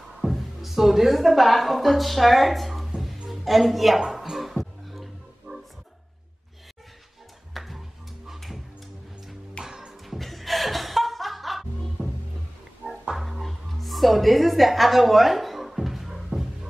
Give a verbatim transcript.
So this is the back of the shirt, and yeah. So this is the other one.